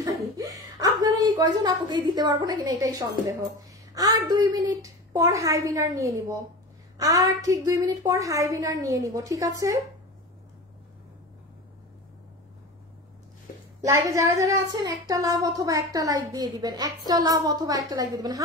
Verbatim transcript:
আপনারা এই কয়জন আপুকেই দিতে পারবো না কিনা এটাই সন্দেহ। আর দুই মিনিট পর হাই উইনার নিয়ে নিব, আর ঠিক দুই মিনিট পর হাই উইনার নিয়ে নিব, ঠিক আছে? লাইভে যারা যারা আছেন একটা লাভ অথবা একটা লাইক দিয়ে দিবেন, একটা লাভ অথবা একটা লাইক দিয়ে দিবেন।